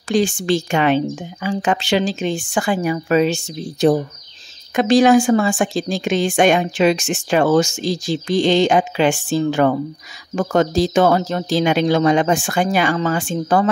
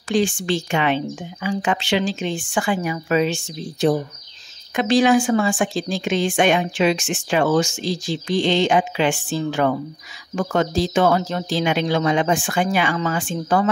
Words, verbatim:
Please be kind, ang caption ni Chris sa kanyang first video. Kabilang sa mga sakit ni Chris ay ang Churg-Strauss, E G P A at CREST syndrome. Bukod dito, unti-unti na ring lumalabas sa kanya ang mga sintomas